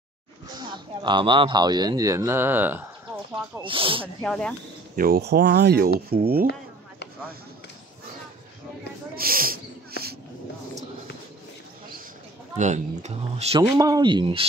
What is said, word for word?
阿妈跑远远了。有花有湖，很漂亮。有花有湖。人高熊猫影。